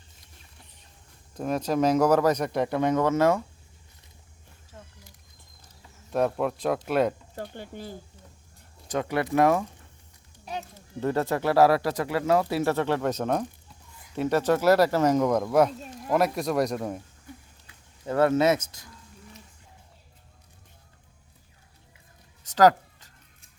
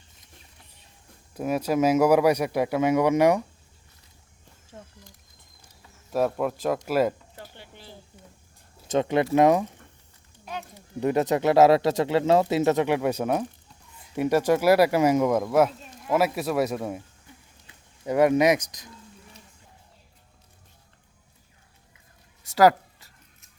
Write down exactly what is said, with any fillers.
তুমি হচ্ছে ম্যাঙ্গোবার পাইছো একটা একটা ম্যাঙ্গোবার নাও চকলেট তারপর চকলেট চকলেট নেই চকলেট নাও দুইটা চকলেট আর একটা চকলেট নাও তিনটা চকলেট পাইছো না তিনটা চকলেট একটা ম্যাঙ্গোবার বাহ অনেক কিছু পাইছো তুমি এবার নেক্সট স্টার্ট